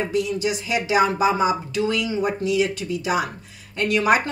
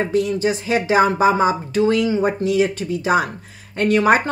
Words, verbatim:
being just head down, bum up, doing what needed to be done. And you might not